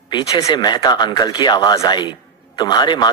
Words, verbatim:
पीछे से मेहता अंकल की आवाज आई, तुम्हारे माँ